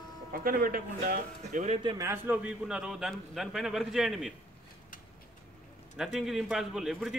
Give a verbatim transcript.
పక్కన పెట్టకుండా ఎవరైతే మ్యాథ్స్లో వీక్ ఉన్నారో దాని దానిపైన వర్క్ చేయండి మీరు. Nothing is impossible, everything